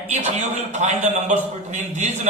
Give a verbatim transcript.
If you will find the numbers between these